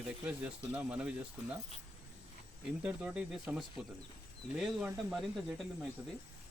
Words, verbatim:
Request చేస్తున్నా, మనవి చేస్తున్నా, ఇంతటితోటి ఇది సమస్య పోతుంది. లేదు అంటే మరింత జటిలం అవుతుంది.